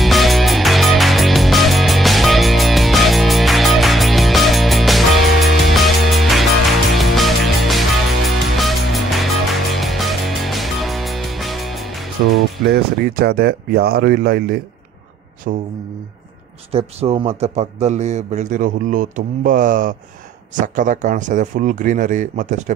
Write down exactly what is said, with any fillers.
So place reach ಆದೆ, ಯಾರೂ ಇಲ್ಲ ಇಲ್ಲಿ. ಸೊ ಸ್ಟೆಪ್ಸು ಮತ್ತು ಪಕ್ಕದಲ್ಲಿ ಬೆಳೆದಿರೋ ಹುಲ್ಲು ತುಂಬ ಸಕ್ಕತ್ತಾಗಿ ಕಾಣಿಸ್ತಾ ಇದೆ, ಫುಲ್ ಗ್ರೀನರಿ. ಮತ್ತು ಸ್ಟೆಪ್